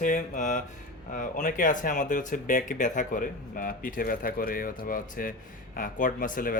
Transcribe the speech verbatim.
অনেকে আছে আমাদের হচ্ছে ব্যাকে ব্যথা করে, পিঠে ব্যথা করে, অথবা হচ্ছে কোয়াড মাসেলে